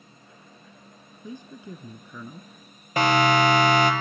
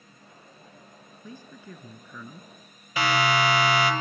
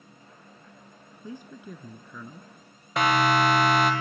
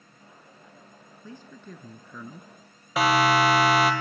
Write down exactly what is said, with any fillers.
Please forgive me, Colonel.